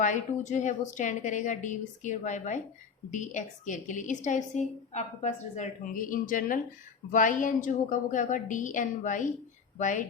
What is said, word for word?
Y to जो है वो स्टैंड करेगा D square Y by D x square के लिए। इस टाइप से आपके पास रिजल्ट होंगे। इन जनरल वाई एन जो होगा वो क्या होगा डी एन वाई बाई